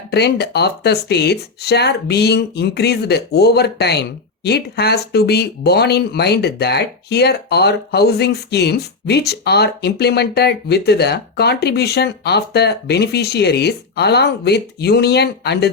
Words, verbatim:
trend of the state's share being increased over time, it has to be borne in mind that here are housing schemes which are implemented with the contribution of the beneficiaries along with union and